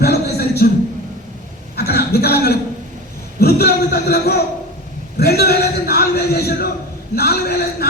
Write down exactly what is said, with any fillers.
పైసలు ఇచ్చాను. అక్కడ వికలాంగులకు, వృద్ధుల వితంతులకు రెండు వేలకి నాలుగు వేలు చేసాడు. నాలుగు వేల